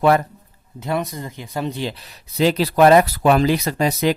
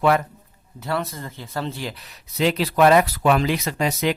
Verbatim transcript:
square, ध्यान से देखिए समझिए, सेक स्क्वायर एक्स को हम लिख सकते हैं सेक